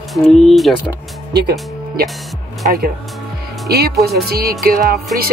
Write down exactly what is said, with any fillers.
Y ya está. Ya quedó, ya, ahí quedó. Y pues así queda Freezer.